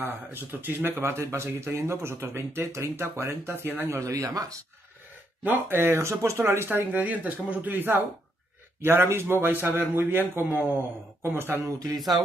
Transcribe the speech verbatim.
Ah, es otro chisme que va a, va a seguir teniendo pues otros veinte, treinta, cuarenta, cien años de vida más. No, eh, os he puesto la lista de ingredientes que hemos utilizado y ahora mismo vais a ver muy bien cómo, cómo están utilizados.